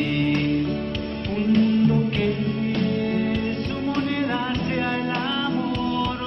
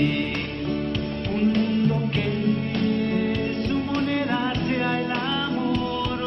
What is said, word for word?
Un mundo que su moneda sea el amor.